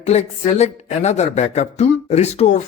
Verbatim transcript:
Click select another backup to restore